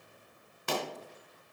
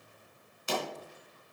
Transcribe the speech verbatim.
(no speech)